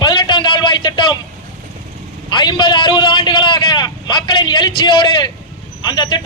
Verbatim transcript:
பதினெட்டாம் கால்வாய் திட்டம் ஐம்பது அறுபது ஆண்டுகளாக மக்களின் எழுச்சியோடு அந்த திட்டம்